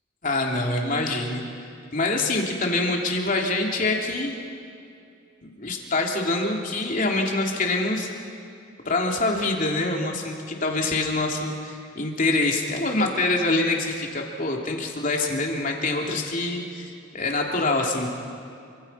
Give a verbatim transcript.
Ah, não, eu imagino. Mas assim, o que também motiva a gente é que está estudando o que realmente nós queremos para a nossa vida, né? Um assunto que talvez seja do nosso interesse. Tem algumas matérias ali, né, que você fica, pô, tem que estudar isso mesmo, mas tem outras que é natural, assim.